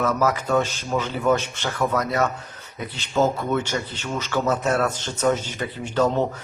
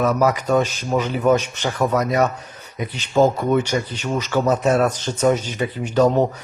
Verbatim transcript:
Ma ktoś możliwość przechowania, jakiś pokój, czy jakieś łóżko, materac, czy coś gdzieś w jakimś domu,